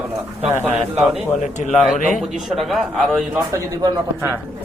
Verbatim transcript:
Top quality Lahori পঁচিশশো টাকা। আর ওই নটটা যদি বলেন নটটা